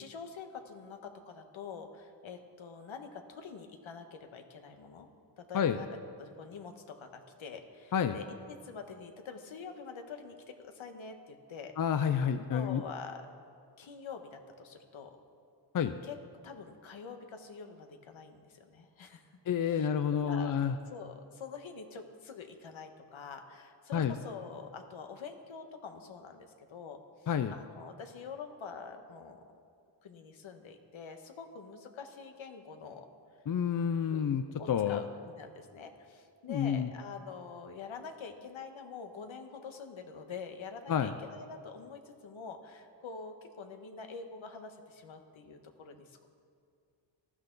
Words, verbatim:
日常生活の中とかだと、えっと、何か取りに行かなければいけないもの、例えはい。ばなんかちょっとこう荷物とかが来て、で、はい。いついつまでに、例えば水曜日まで取りに来てくださいねって言って、ああ、はいはい。あ、今日いは金曜日だったとすると、はい。結構多分火曜日か水曜日まで行かないんですよね。ええええ、なるほど。あ、あそう、その日にちょすぐ行かないとか、それこはい。そ、あとはお勉強とかもそうなんですけど、はい。あの、私ヨーロッパの国に住んでいて、すごく難しい言語のうーん、ちょっを使うと国なんですね。で、うん。あの、やらなきゃいけないな、もうごねんほど住んでるので、やらなきゃいけないはい。なと思いつつも、こう、結構ね、みんな英語が話せてしまうっていうところにすご